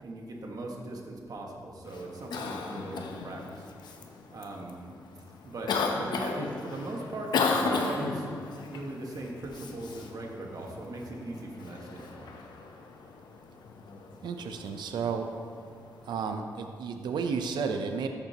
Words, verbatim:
and you get the most distance possible. So it's something you can really practice. Um, but for the most part, it's really the same principles as regular golf, so it makes it easy from that standpoint. Interesting. So um, it, you, the way you said it, it made